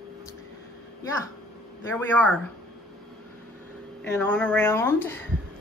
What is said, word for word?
yeah, there we are. And on around